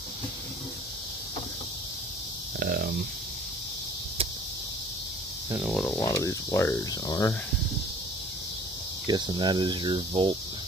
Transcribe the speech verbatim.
Um, I don't know what a lot of these wires are. Guessing that is your volt